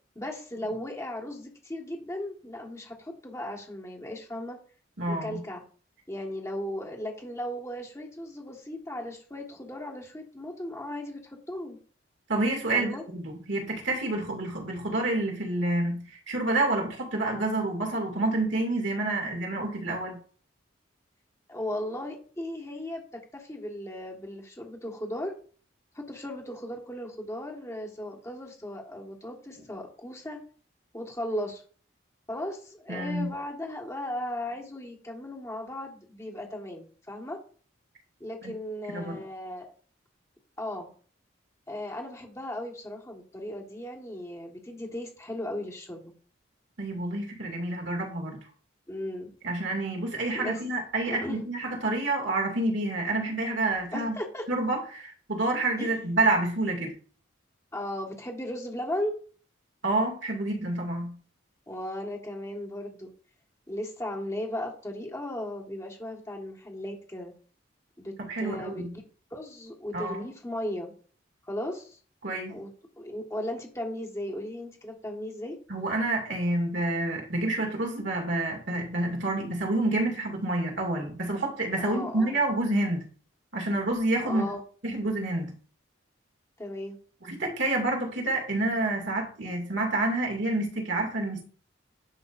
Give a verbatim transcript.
بس لو وقع رز كتير جدا، لا مش هتحطه بقى عشان ما يبقاش فاهمة اه. مكلكع. يعني لو لكن لو شوية رز بسيط على شوية خضار على شوية طماطم، اه عادي بتحطهم. طب هي سؤال بس فاهمة. برضه، هي بتكتفي بالخ... بالخ... بالخضار اللي في الشوربه ده، ولا بتحط بقى جزر وبصل وطماطم تاني زي ما انا زي ما انا قلت في الاول؟ والله ايه، هي بتكتفي بال... بال... في شوربة الخضار. تحط في شوربة الخضار كل الخضار، آه، سواء جزر سواء بطاطس سواء كوسة، وتخلصه. خلاص، آه امم. بعدها بقى عايزوا يكملوا مع بعض بيبقى تمام، فاهمة. لكن كده برضه. اه آه، آه، انا بحبها قوي بصراحة بالطريقة دي، يعني بتدي تيست حلو قوي للشوربة. طيب والله فكره جميله، هجربها برضه. امم. عشان يعني بص، اي حاجه فيها، بس اي اكل فيها حاجه طريه عرفيني بيها، انا بحب اي حاجه فيها شوربه، خضار، حاجه كده تتبلع بسهوله كده. اه، بتحبي الرز بلبن؟ اه بحبه جدا طبعا. وانا كمان برضو. لسه عاملاه بقى بطريقة بيبقى شبه بتاع المحلات كده. طب بت... حلو قوي. بتجيب رز وتغليه اه في مية. خلاص. كويس. و... ولا انتي بتعمليه ازاي؟ قولي انتي كده بتعمليه ازاي. هو انا آم، ب- بجيب شويه رز، ب- ب- ب- ب- بطري بسويهم جامد في حبه ميه الاول، بس بحط اه بسويهم في اه ميه وجوز هند عشان الرز ياخد من اه ريحه جوز الهند. تمام. وفي تكايه برضو كده، ان انا ساعات يعني سمعت عنها، اللي هي المستكه، عارفه المستكه؟